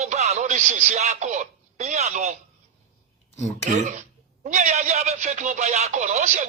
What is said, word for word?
ban all this is ya call. Me no. Okay. Yeah, yeah, yeah, fake no by ya call.